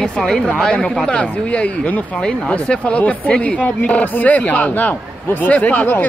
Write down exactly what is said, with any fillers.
não falei tá nada, meu patrão. Brasil, e aí? Eu não falei nada. Você falou você que é polícia. Você falou, não. Você, você falou que, que